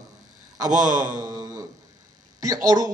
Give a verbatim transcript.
अब ती अरू